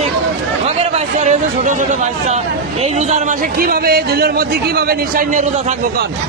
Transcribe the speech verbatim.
আগের বাচ্চা রয়েছে ছোট ছোট বাচ্চা, এই রোজার মাসে কিভাবে এই ধুলোর মধ্যে কিভাবে নিঃশ্বাস নিয়ে রোজা থাকবো কন?